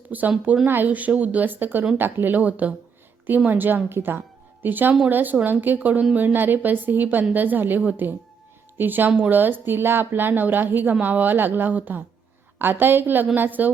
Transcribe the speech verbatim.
संपूर्ण आयुष्य उद्ध्वस्त करून टाकलेलं होतं. ती म्हणजे अंकिता. तिच्यामुळं सोळंकीकडून मिळणारे पैसेही बंद झाले होते. तिच्यामुळंच तिला आपला नवराही गमावावा लागला होता. आता एक लग्नाचं